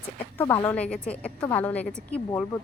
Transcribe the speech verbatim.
এত ভালো লেগেছে, এত ভালো লেগেছে কি বলবো।